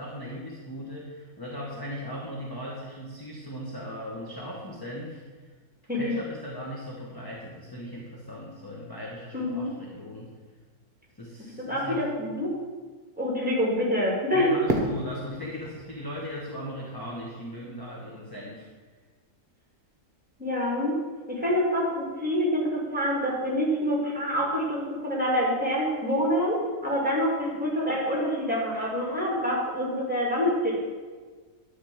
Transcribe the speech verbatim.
eine Imbissbude und da gab es eigentlich auch nur die Wahl zwischen süßem und, sa- und scharfem Senf. Ketchup ist da gar nicht so verbreitet. Das ist wirklich interessant, so in bayerischer Mhm. Sprachregion. Das Ist ist, das auch also, wieder so? Oh, Entschuldigung, bitte. nee, alles gut. Also ich denke, das ist für die Leute eher zu amerikanisch, die mögen da ihren Senf. Ja, ich finde es trotzdem ziemlich interessant, dass wir nicht nur klar ausgestoßen voneinander entfernt wohnen, aber dennoch wir kulturelle Unterschiede haben, ne? Was unsere Landesgeschichte